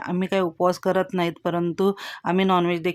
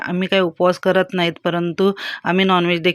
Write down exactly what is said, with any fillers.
आम्ही काही उपवास करत नाहीत, परंतु आम्ही नॉनव्हेज